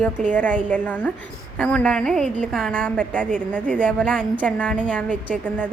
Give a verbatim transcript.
Video clear ആയില്ലല്ലോ എന്ന്, അതുകൊണ്ടാണ് ഇതിൽ കാണാൻ പറ്റാതിരുന്നത്. ഇതേപോലെ അഞ്ചെണ്ണമാണ് ഞാൻ വെച്ചേക്കുന്നത്.